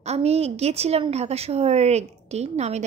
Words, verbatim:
আমি গিয়েছিলাম ঢাকা শহরের একটি নামি